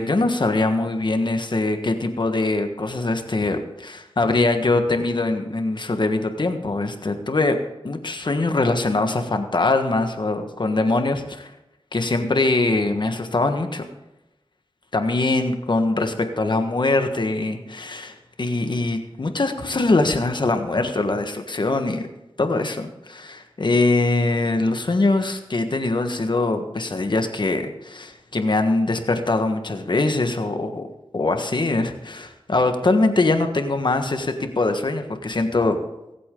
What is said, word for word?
Yo no sabría muy bien este, qué tipo de cosas este, habría yo temido en, en su debido tiempo. Este, tuve muchos sueños relacionados a fantasmas o con demonios que siempre me asustaban mucho. También con respecto a la muerte y, y muchas cosas relacionadas a la muerte o la destrucción y todo eso. Eh, los sueños que he tenido han sido pesadillas que, que me han despertado muchas veces o, o así. Actualmente ya no tengo más ese tipo de sueños porque siento